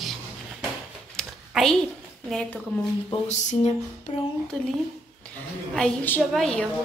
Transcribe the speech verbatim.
Aí, né, tô com uma bolsinha pronta ali. Aí a gente já vai ir. Eu vou